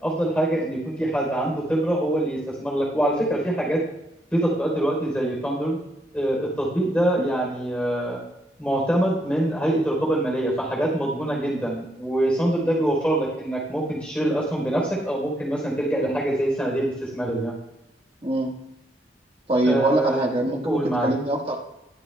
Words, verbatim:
افضل حاجه ان يكون في حد عنده خبره هو اللي يستثمر لك. وعلى فكره في حاجات في تطبيقات دلوقتي زي ثاندر، التطبيق ده يعني معتمد من هيئه الرقابه الماليه، فحاجات مضمونه جدا. وثاندر ده بيوفر لك انك ممكن تشتري الاسهم بنفسك، او ممكن مثلا تلجا لحاجه زي صناديق الاستثماريه. امم طيب اقول لك على حاجه، ممكن تكلمني اكتر